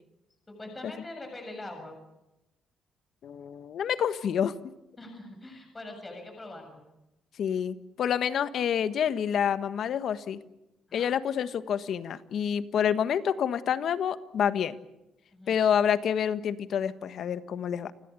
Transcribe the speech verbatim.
Supuestamente repele el agua. Mm, No me confío. Bueno, sí, habría que probarlo. Sí, por lo menos eh, Jelly, la mamá de Josie, ella la Ajá. puso en su cocina y por el momento, como está nuevo, va bien. Ujú. Pero habrá que ver un tiempito después, a ver cómo les va.